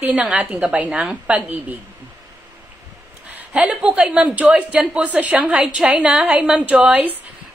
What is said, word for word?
ng ating gabay ng pag-ibig. Hello po kay Ma'am Joyce, dyan po sa Shanghai, China. Hi Ma'am Joyce.